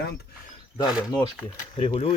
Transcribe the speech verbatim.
Далі ножки регулюють.